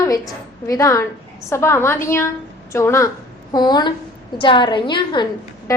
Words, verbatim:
ਵਿੱਚ ਵਿਧਾਨ ਸਭਾਵਾਂ ਦੀਆਂ ਚੋਣਾਂ ਹੋਣ ਜਾ ਰਹੀਆਂ ਹਨ।